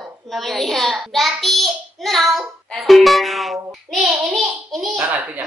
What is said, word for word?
namanya. Berarti no. No. Nih, ini ini. Nah, artinya.